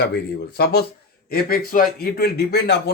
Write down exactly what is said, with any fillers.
variable. Suppose f x y, it will depend upon